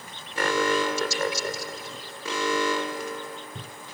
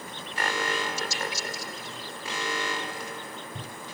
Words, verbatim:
(no speech)